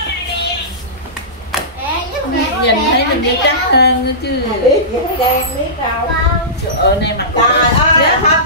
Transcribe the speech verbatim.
Nhìn thấy mình đi chắc hơn nữa chứ. Biết gì thấy đen biết đâu. Trời ơi này mặt trời ơi.